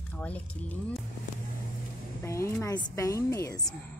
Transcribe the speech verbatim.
Olha que lindo. Bem, mas bem mesmo.